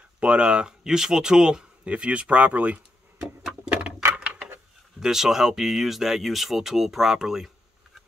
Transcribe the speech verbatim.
But uh, useful tool if used properly. This will help you use that useful tool properly.